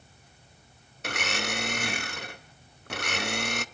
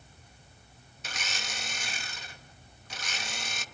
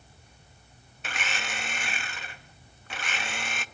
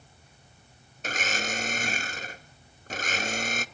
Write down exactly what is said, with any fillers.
(no speech)